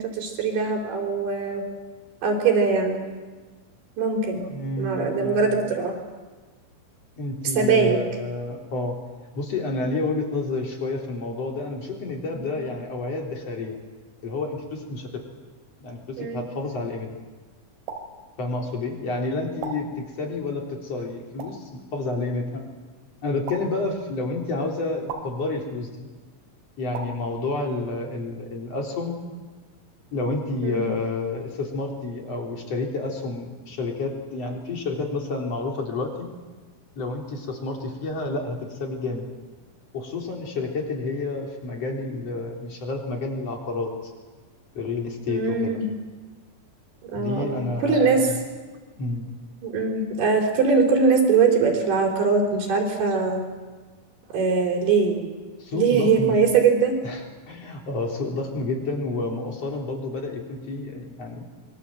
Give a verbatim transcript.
تشتري دهب او او كده يعني ممكن مع- ده مجرد اقتراح انت في سبائك. اه آه. بصي انا ليا وجهة نظر شويه في الموضوع ده. انا بشوف ان الدهب ده يعني اوعيه ادخاريه، اللي هو انت فلوسك مش هتخسر، يعني فلوسك مم. هتحافظ على قيمتها. فاهم اقصد ايه؟ يعني لا انت بتكسبي ولا بتخسري، فلوس بتحافظ على قيمتها. انا بتكلم بقى في لو انت عاوزه تكبري الفلوس دي، يعني موضوع ال ال الاسهم. لو انت مم. آه، استثمرتي او اشتريتي اسهم في شركات، يعني في شركات مثلا معروفه دلوقتي، لو انت استثمرتي فيها لا هتكسبي جامد. وخصوصا الشركات اللي هي في مجال ال- اللي شغاله في مجال العقارات، الريل استيت وكده. مم. دي اه كل انا الناس. مم. مم. آه، كل كل الناس دلوقتي بقت في العقارات، مش عارفة آه ليه. سوق ليه هي ضخم. كويسة جدا. اه سوق ضخم جدا، ومؤخرا برضو بدأ يكون فيه يعني